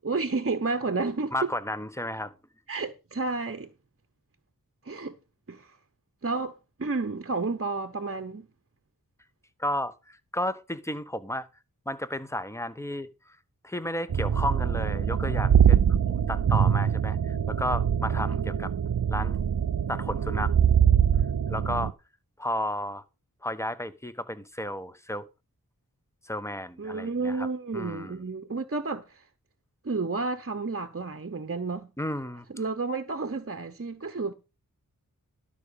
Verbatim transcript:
อุ้ยมากกว่านั้น มากกว่านั้นใช่ไหมครับใช่แล้วของคุณปอประมาณก็ก็จริงๆผมอะมันจะเป็นสายงานที่ที่ไม่ได้เกี่ยวข้องกันเลยยกตัวอย่างเช่นผมตัดต่อมาใช่ไหมแล้วก็มาทำเกี่ยวกับร้านตัดขนสุนัขแล้วก็พอพอย้ายไปอีกที่ก็เป็นเซลล์เซลล์เซลแมนอือะไรอย่างเงี้ยครับอืมมอุ้ยก็แบบถือว่าทำหลากหลายเหมือนกันเนาะอืมแล้วก็ไม่ต้องกระแสอาชีพก็ถือ